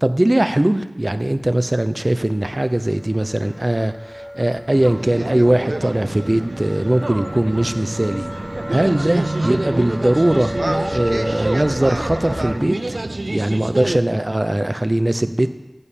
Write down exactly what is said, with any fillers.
طب دي ليها حلول؟ يعني انت مثلا شايف ان حاجه زي دي مثلا آه آه ايا كان اي واحد طالع في بيت آه ممكن يكون مش مثالي، هل ده يبقى بالضروره آه مصدر خطر في البيت؟ يعني ما اقدرش انا اخليه يناسب بيت